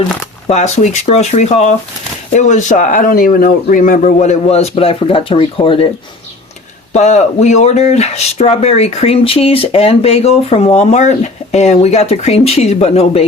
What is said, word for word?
last week's grocery haul. It was, uh, I don't even know, remember what it was, but I forgot to record it. But we ordered strawberry cream cheese and bagel from Walmart, and we got the cream cheese but no bagel.